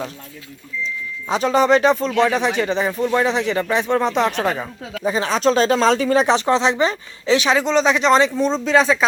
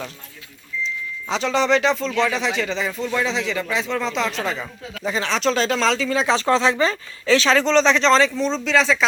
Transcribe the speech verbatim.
আঁচলটা হবে এটা ফুল বয়টা থাকছে, এটা দেখেন ফুল বয়টা থাকছে, এটা প্রাইস পড়বে মাত্র আটশো টাকা। দেখেন আঁচলটা এটা মাল্টিমিনার কাজ করা থাকবে। এই শাড়িগুলো দেখা যায় অনেক মুরব্বির আছে